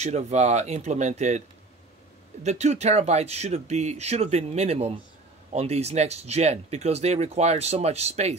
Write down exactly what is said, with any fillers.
should have uh, implemented. The two terabytes should have be should have been minimum on these next gen, because they require so much space.